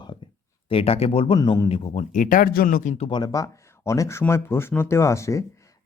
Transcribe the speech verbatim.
হবে, তো এটাকে বলবো নগ্নি ভবন। এটার জন্য কিন্তু বলে, বা অনেক সময় প্রশ্নতেও আসে